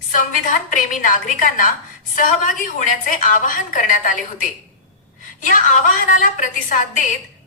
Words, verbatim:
संविधान प्रेमी नागरिकांना सहभागी होण्याचे आवाहन करण्यात आले होते. या आवाहनाला प्रतिसाद देत